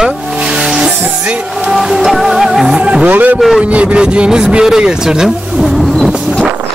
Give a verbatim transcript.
Sizi voleybol oynayabileceğiniz bir yere getirdim.